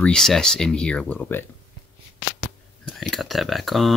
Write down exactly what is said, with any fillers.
recess in here a little bit. I got that back on.